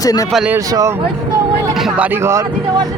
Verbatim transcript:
নেপালের সব বাড়িঘর